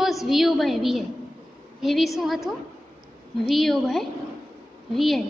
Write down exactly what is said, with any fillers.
વી ઓ by વી આઈ, એવી શું હતું વી ઓ બાય વી આઈ.